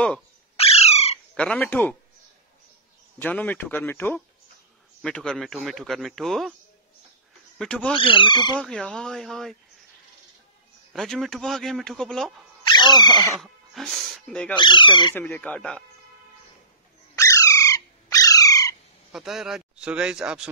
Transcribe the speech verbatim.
करना मिठू जानू मिठू कर मिठू मिठू कर मिठू मिठू कर मिठू मिठू भाग गया मिठू भाग गया हाय हाय राजू मिठू भाग गया मिठू को बुलाओ देखा गुस्से में से मुझे काटा पता है राजू। सो गाइस आप